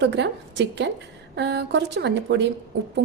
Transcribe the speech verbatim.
gram chicken, കുറച്ച് മഞ്ഞൾപ്പൊടിയും ഉപ്പും